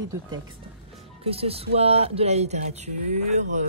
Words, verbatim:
de texte, que ce soit de la littérature,